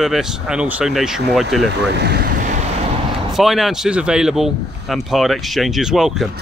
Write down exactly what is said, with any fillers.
service and also nationwide delivery. Finance is available and part exchange is welcome.